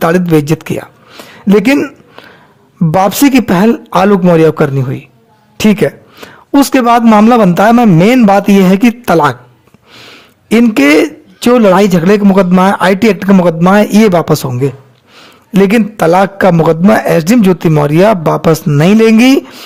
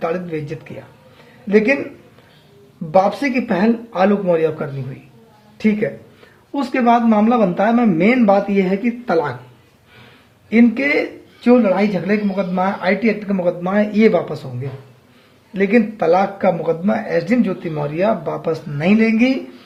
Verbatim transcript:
ताड़ित बेइज्जत किया, लेकिन वापसी की पहल आलोक मौर्य को करनी हुई। ठीक है, उसके बाद मामला बनता है, मैं मेन बात यह है कि तलाक, इनके जो लड़ाई झगड़े का मुकदमा है, आईटी एक्ट का मुकदमा है, ये वापस होंगे, लेकिन तलाक का मुकदमा एसडीएम ज्योति मौर्य वापस नहीं लेंगी।